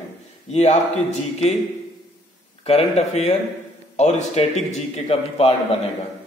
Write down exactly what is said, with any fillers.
ये आपके GK, current affair और स्टैटिक जीके का भी पार्ट बनेगा।